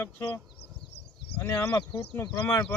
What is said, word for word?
શકશો અને આમાં ફૂટનું પ્રમાણ પણ